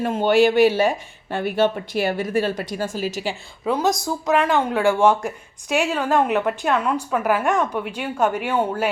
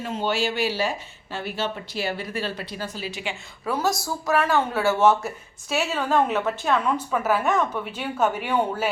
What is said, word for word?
இன்னும் ஓயவே இல்லை. நான் விகா பற்றிய விருதுகள் பற்றி தான் சொல்லிட்டுருக்கேன். ரொம்ப சூப்பரான அவங்களோட வாக்கு. ஸ்டேஜில் வந்து அவங்கள பற்றி அனௌன்ஸ் பண்ணுறாங்க. அப்போ விஜயும் காவேரியும் உள்ள